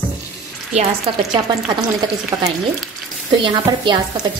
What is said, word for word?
प्याज का कच्चापन खत्म होने तक इसे पकाएंगे। तो यहाँ पर प्याज का कच्चा